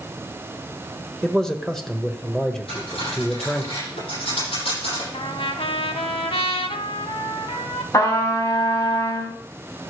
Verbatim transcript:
It was a custom with the larger people to return.